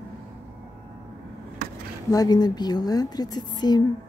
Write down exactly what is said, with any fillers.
Лавина белая тридцать семь.